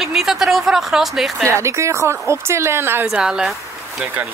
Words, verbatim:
Niet dat er overal gras ligt, hè? Ja, die kun je gewoon optillen en uithalen. Nee, kan niet.